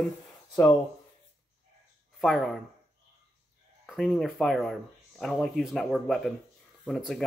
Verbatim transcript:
So, firearm. Cleaning their firearm. I don't like using that word weapon when it's a gun.